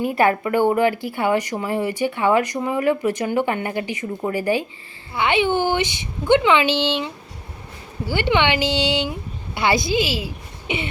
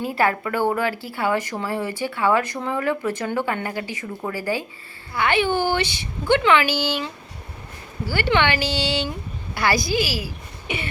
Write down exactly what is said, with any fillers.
নি তারপরে ওরও আর কি খাওয়ার সময় হয়েছে। খাওয়ার সময় হলেও প্রচণ্ড কান্নাকাটি শুরু করে দেয়। Ayush good morning, good morning, হাসি